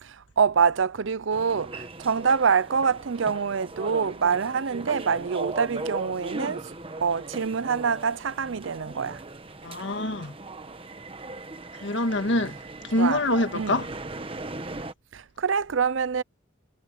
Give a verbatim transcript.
어, 맞아. 그리고 정답을 알 것 같은 경우에도 말을 하는데 만약에 오답일 경우에는 어, 질문 하나가 차감이 되는 거야. 아, 그러면은 좋아. 동물로 해볼까? 응. 그래, 그러면은